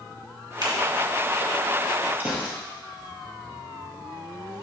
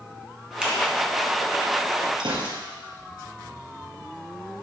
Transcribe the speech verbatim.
(no speech)